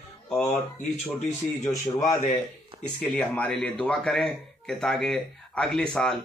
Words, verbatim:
और ये छोटी सी जो शुरुआत है इसके लिए हमारे लिए दुआ करें कि ताकि अगले साल